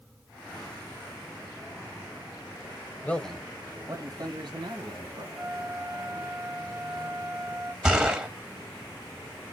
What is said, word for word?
Well then, what in thunder is the matter with you?